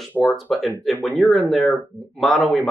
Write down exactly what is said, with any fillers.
sports, but and, and when you're in there, mano a